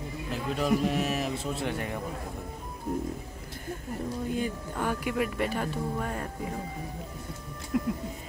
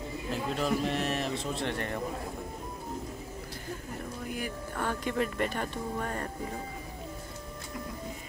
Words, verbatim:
Banquet hall में अभी सोच रहा जाएगा बोल के तो ये आके बैठ बैठा तो हुआ है आप लोग।